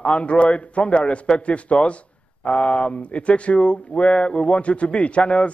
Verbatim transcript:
Android from their respective stores. Um, it takes you where we want you to be. Channels